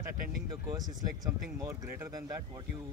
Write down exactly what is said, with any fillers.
attending the course is like something more greater than that. What you